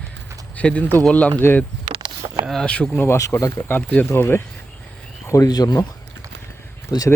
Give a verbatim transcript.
সেদিন তো বললাম যে শুকনো বাঁশ কটা কাটতে যেতে হবে খড়ির জন্য, তো সেদিন